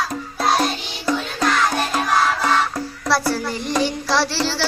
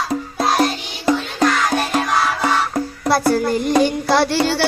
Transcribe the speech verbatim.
പച്ചനെല്ലിൻ കതിരുകൾ